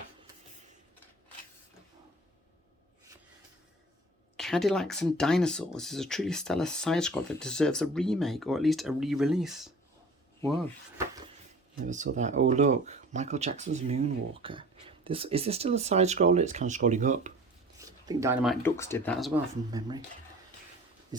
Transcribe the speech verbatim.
Cadillacs and Dinosaurs is a truly stellar side-scroller that deserves a remake, or at least a re-release. Whoa. Never saw that. Oh, look. Michael Jackson's Moonwalker. This Is this still a side-scroller? It's kind of scrolling up. I think Dynamite Ducks did that as well, from memory.